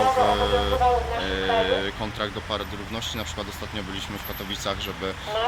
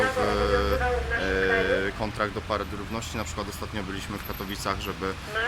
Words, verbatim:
kontrakt do pary równości. Na przykład ostatnio byliśmy w Katowicach, żeby